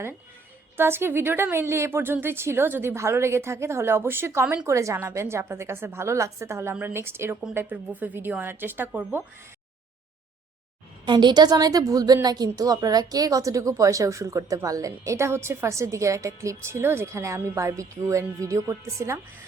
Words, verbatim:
তো আজকে ভিডিওটা মেইনলি এই পর্যন্তই ছিল। যদি ভালো লেগে থাকে তাহলে অবশ্যই কমেন্ট করে জানাবেন যে আপনাদের কাছে ভালো লাগছে, তাহলে আমরা নেক্সট এরকম টাইপের বুফে ভিডিও আনার চেষ্টা করব। অ্যান্ড এটা জানাইতে ভুলবেন না কিন্তু আপনারা কে কতটুকু পয়সা উসুল করতে পারলেন। এটা হচ্ছে ফার্স্টের দিকের একটা ক্লিপ ছিল যেখানে আমি বারবিকিউ অ্যান্ড ভিডিও করতেছিলাম।